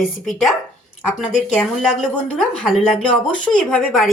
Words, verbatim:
রেসিপিটা আপনাদের কেমন লাগলো বন্ধুরা? ভালো লাগলে অবশ্যই এভাবে বাড়ি